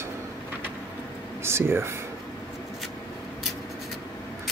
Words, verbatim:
see if